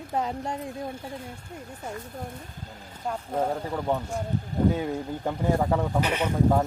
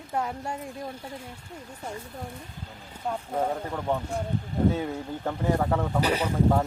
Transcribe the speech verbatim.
దానిలాగా ఇది ఉంటుంది నెక్స్ట్ ఇది సైజు బాగుంది, కూడా బాగుంది. అంటే ఈ కంపెనీ రకాల టమాటా కూడా మనకి బాగా